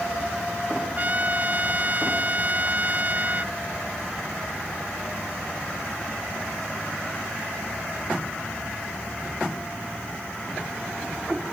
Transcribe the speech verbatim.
(no speech)